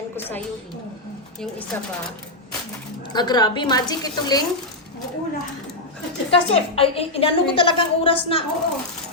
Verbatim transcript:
ko sa'yo eh. Yung isa pa. Ah, grabe. Magic ito, Ling. Oo, lahat. Kasi, ay, inano ko talagang oras na. Oo.